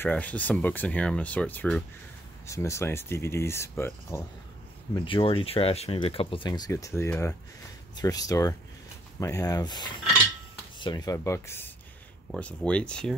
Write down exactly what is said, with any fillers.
trash. There's some books in here I'm going to sort through, some miscellaneous D V Ds, but I'll majority trash. Maybe a couple things to get to the uh, thrift store. Might have seventy-five bucks worth of weights here.